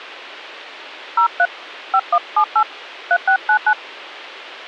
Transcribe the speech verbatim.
(no speech)